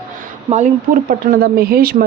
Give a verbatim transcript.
ಮಾಲಿಂಗ್ಪುರ್ ಪಟ್ಟಣದ ಮಹೇಶ್